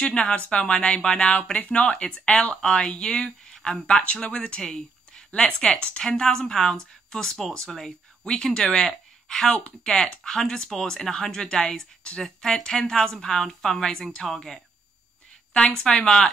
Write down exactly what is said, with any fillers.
should know how to spell my name by now, but if not, it's L I U and Bachelor with a T. Let's get to ten thousand pounds for Sports Relief. We can do it. Help get one hundred sports in one hundred days to the ten thousand pounds fundraising target. Thanks very much.